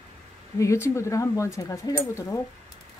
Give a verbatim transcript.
이 친구들을 한번 제가 살려보도록